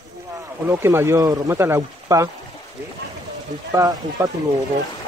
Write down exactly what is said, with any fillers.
Oloke mayor, mata la upa. Upa, upa tu logo.